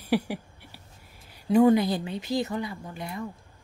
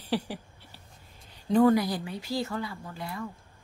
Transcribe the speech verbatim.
นู่นน่ะเห็นไหมพี่เขาหลับหมดแล้ว